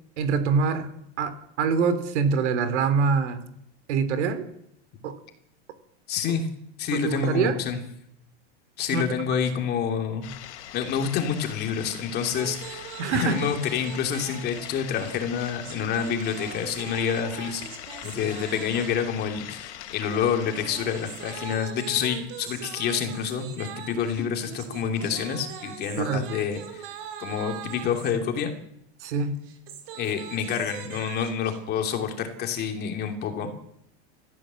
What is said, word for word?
en retomar a- algo dentro de la rama editorial? ¿O, Sí, sí, o lo te tengo como gustaría? opción. Sí, No, lo tengo ahí como... Me, me gustan mucho los libros, entonces a mí me gustaría incluso el simple hecho de trabajar en una, en una biblioteca, eso ya me haría feliz. Porque desde pequeño que era como el, el olor, la textura de las páginas. De hecho, soy súper quisquilloso incluso, los típicos libros estos como imitaciones, que tienen hojas claro, de... como típica hoja de copia, sí. eh, me cargan, no, no, no los puedo soportar casi ni, ni un poco.